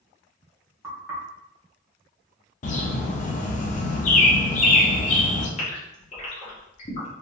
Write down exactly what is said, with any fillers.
(no speech)